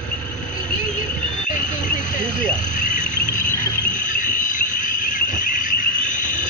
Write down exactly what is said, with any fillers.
就是这样。